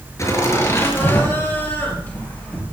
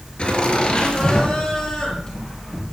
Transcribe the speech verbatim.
(no speech)